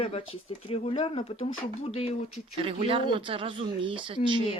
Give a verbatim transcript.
Треба чистити регулярно, тому що буде його чуть-чуть. Регулярно його... це раз у місяць? Ні,